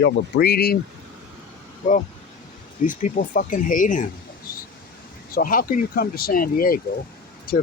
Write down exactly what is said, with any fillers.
Overbreeding. Well, these people fucking hate animals. So how can you come to San Diego